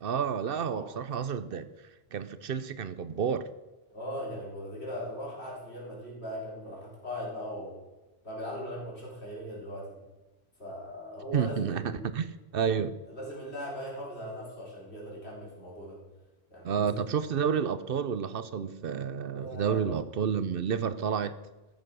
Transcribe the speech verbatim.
اه لا، هو بصراحة هازارد كان في تشيلسي كان جبار. اه يعني بعد كده راح قعد في ريال مدريد بقى، كان راح اتقاعد بقى وبقى بيلعب له هناك ماتشات خيريه دلوقتي. فهو لازم ايوه. لازم اللاعب بقى يحافظ على نفسه عشان يقدر يكمل في الموضوع ده. يعني آه طب مثلا شفت دوري الأبطال واللي حصل في في دوري الأبطال لما الليفر طلعت؟